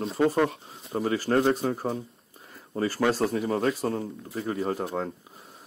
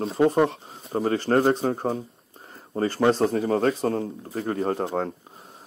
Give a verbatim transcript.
im Vorfach, damit ich schnell wechseln kann. Und ich schmeiße das nicht immer weg, sondern wickel die halt da rein.